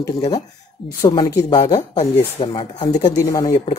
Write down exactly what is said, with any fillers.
ఉంటుంది కదా, సో మనకి ఇది బాగా పనిచేస్తుంది అనమాట. అందుకని దీన్ని మనం ఎప్పుడు